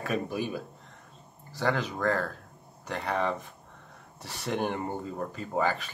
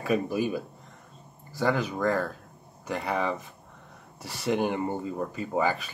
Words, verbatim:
I couldn't believe it. Because that is rare to have to sit in a movie where people actually